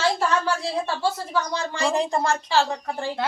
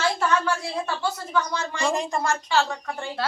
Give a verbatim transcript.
नहीं तो हमार जे है तब से जब हमार माई नहीं तो हमार ख्याल रखत रही।